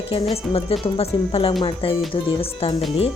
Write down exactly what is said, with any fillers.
ಯಾಕೆಂದರೆ ಮೊದಲು ತುಂಬ ಸಿಂಪಲಾಗಿ ಮಾಡ್ತಾಯಿದ್ದು ದೇವಸ್ಥಾನದಲ್ಲಿ.